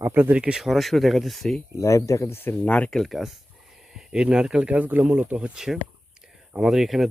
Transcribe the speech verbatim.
আপনাদেরকে সরাসরি দেখাতেছি, লাইভ দেখাতেছি নারকেল গাছ। এই নারকেল গাছগুলো মূলত হচ্ছে আমাদের এখানে